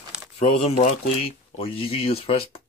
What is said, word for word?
frozen broccoli, or you can use fresh